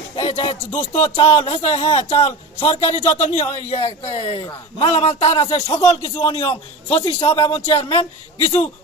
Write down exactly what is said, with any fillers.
দোস্ত চাল হ্যাঁ চাল সরকারি যত মালামাল তার আছে সকল কিছু অনিয়ম সচিব সাহেব এবং চেয়ারম্যান কিছু